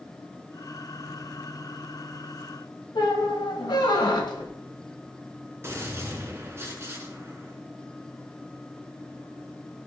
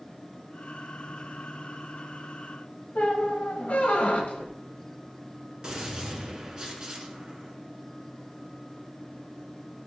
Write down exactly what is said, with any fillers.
(no speech)